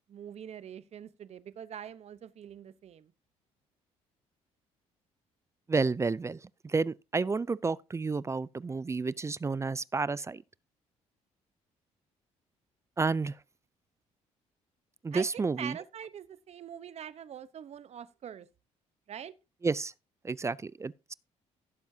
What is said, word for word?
movie narrations today because I am also feeling the same. Well, well, well. Then I want to talk to you about a movie which is known as Parasite. And I this think movie, Parasite is the same movie that have also won Oscars, right? yes, exactly. It's